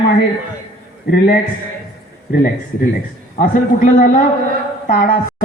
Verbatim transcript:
आहे relax relax relax. आसन कुठलं झालं? ताडासन.